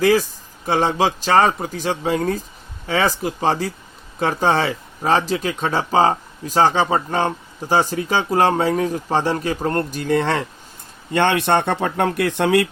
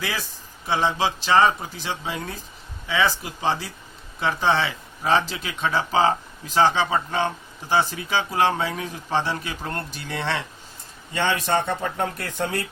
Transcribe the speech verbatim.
देश का लगभग चार प्रतिशत मैंगनीज अयस्क उत्पादित करता है। राज्य के खडप्पा, विशाखापट्टनम तथा श्रीकाकुलम मैंगनीज उत्पादन के प्रमुख जिले हैं। यहाँ विशाखापट्टनम के समीप